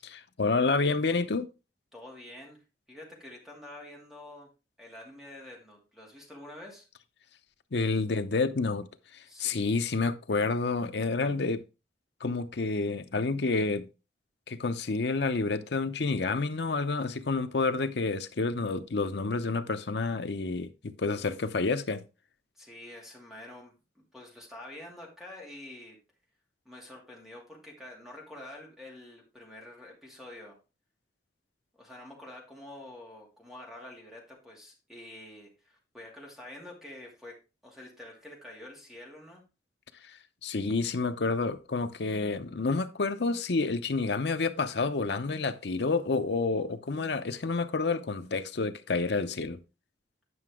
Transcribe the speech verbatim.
Hola, hola, bien, bien, ¿y tú? Todo bien. Fíjate que ahorita andaba viendo el anime de Death Note. ¿Lo has visto alguna vez? El de Death Note. Sí. Sí, sí me acuerdo. Era el de como que alguien que, que consigue la libreta de un Shinigami, ¿no? Algo así con un poder de que escribes no- los nombres de una persona y, y puedes hacer que fallezca. Sí, ese mero. Pues lo estaba viendo acá y me sorprendió porque ca- no recordaba el, el primer episodio. O sea, no me acordaba cómo, cómo agarrar la libreta, pues. Y pues ya que lo estaba viendo, que fue, o sea, literal que le cayó el cielo, ¿no? Sí, sí me acuerdo. Como que no me acuerdo si el Shinigami había pasado volando y la tiró o, o, o cómo era. Es que no me acuerdo del contexto de que cayera del cielo.